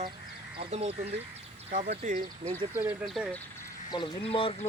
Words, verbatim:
అర్థమవుతుంది. కాబట్టి నేను చెప్పేది ఏంటంటే మన విన్ మార్క్లు